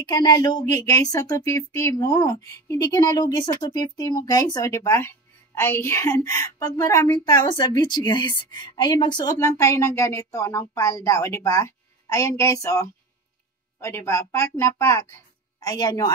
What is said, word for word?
Hindi ka nalugi guys sa two fifty mo. Hindi ka nalugi sa two fifty mo guys, o diba? Ayan, pag maraming tao sa beach guys, ayan, magsuot lang tayo ng ganito, ng palda, o diba? Ayan guys, o. O diba? Pack na pack. Ayan yung